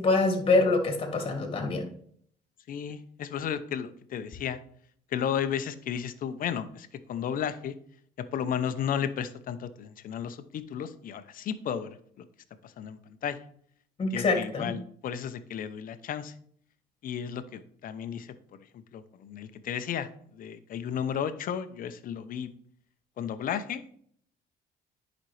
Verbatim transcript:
puedas ver lo que está pasando también. Sí, es por eso que lo que te decía, que luego hay veces que dices tú, bueno, es que con doblaje ya por lo menos no le presto tanta atención a los subtítulos y ahora sí puedo ver lo que está pasando en pantalla. Entiendo que Exacto. igual, por eso es de que le doy la chance. Y es lo que también hice, por ejemplo, con el que te decía, de Kaiju número ocho, yo ese lo vi con doblaje